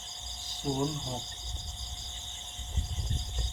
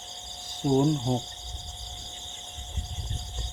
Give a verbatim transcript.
ศูนย์หก